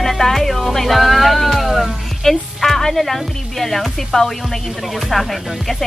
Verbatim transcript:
na tayo, kailangan wow. natin yun. And uh, ano lang, trivia lang, si Pao yung nag-introduce sa akin doon. Kasi